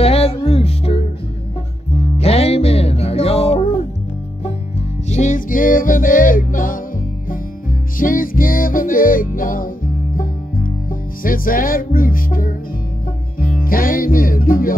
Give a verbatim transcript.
That rooster came in our yard. She's giving eggnog. She's giving eggnog. Since that rooster came in the yard.